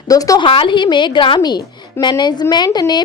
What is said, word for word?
दोस्तों हाल ही में ग्रामी मैनेजमेंट ने